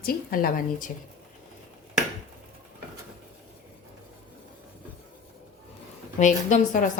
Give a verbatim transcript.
ભાજી હલાવવાની છે. હવે એકદમ સરસ